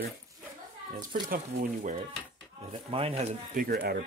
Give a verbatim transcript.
And it's pretty comfortable when you wear it. Mine has a bigger outer